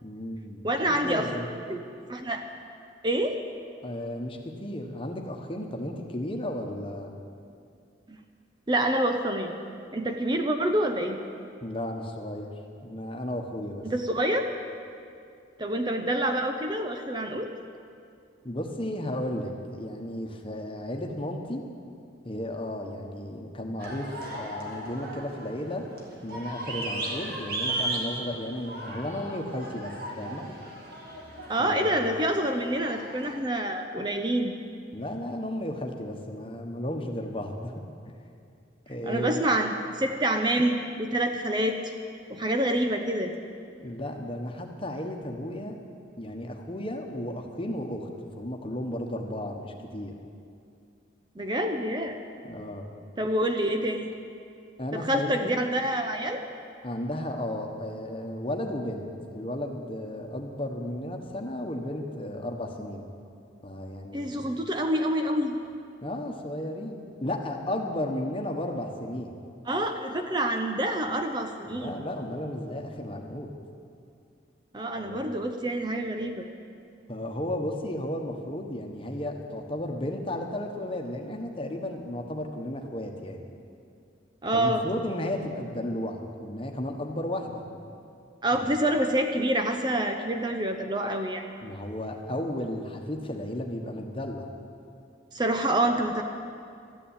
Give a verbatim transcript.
وانا عندي اخين، فاحنا ايه. آه مش كتير، عندك اخين؟ طب انت الكبيرة ولا؟ لا انا الوسطانيه. انت الكبير برضو ولا ايه؟ لا انا الصغير، انا انا واخويا انت بس. الصغير؟ طب وانت متدلع بقى وكده واخد العنقود؟ بصي هقولك، يعني في عيلة مامتي هي اه يعني كان معروف آه، عندنا كده في العيلة ان انا اخد العنقود، لان انا فعلا اصغر، يعني هو انا امي وخالتي بس، فاهمة؟ اه ايه ده ده في اصغر مننا، انا فاكرين احنا قليلين. لا لا، انا امي وخالتي بس، ما ما لهمش غير بعض. انا بسمع إيه. عن ست عمام وثلاث خالات وحاجات غريبه كده. لا ده انا حتى عيلة ابويا، يعني اخويا واخين واخت، فهم كلهم برضه اربعة، مش كتير. بجد يا. اه. طب وقول لي ايه تاني. طب انا خالتك دي خالتي عندها عيال؟ عندها اه آه، ولد وبنت. الولد آه، اكبر مننا بسنة، والبنت آه، اربع سنين. ايه فيعني صغنطوطه قوي قوي قوي. اه صغيرين، لا اكبر مننا باربع سنين. اه انا فاكره عندها اربع لا سنين. لا، امال انا ازاي اخر العنقود؟ اه انا برضو قلت يعني حاجه غريبه. فهو بصي، هو المفروض يعني هي تعتبر بنت على ثلاث ولاد، لان احنا تقريبا نعتبر كلنا اخوات يعني. فالمفروض ان اه هي تبقى الدلوعه، وان هي كمان اكبر واحده. اه كنت لسه بقولك، بس هي الكبيره، حاسه الكبير ده مش بيبقى دلوع قوي يعني. ما هو اول حفيد في العيله بيبقى متدلع. الصراحه اه انت